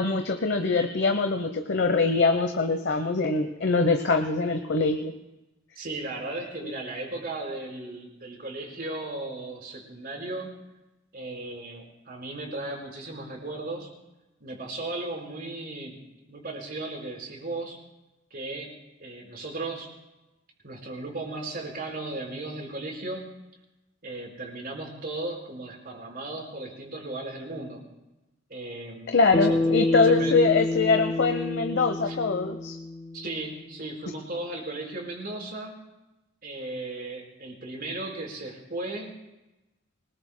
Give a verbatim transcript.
mucho que nos divertíamos, lo mucho que nos reíamos cuando estábamos en, en los descansos en el colegio. Sí, la verdad es que, mira, la época del, del colegio secundario eh, a mí me trae muchísimos recuerdos. Me pasó algo muy, muy parecido a lo que decís vos, que eh, nosotros, nuestro grupo más cercano de amigos del colegio, eh, terminamos todos como desparramados por distintos lugares del mundo. Eh, claro, y todos estudiaron fue en Mendoza, todos. Sí, sí, fuimos todos al colegio Mendoza. Eh, el primero que se fue